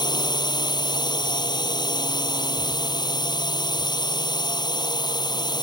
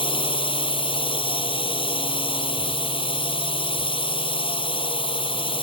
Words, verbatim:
(no speech)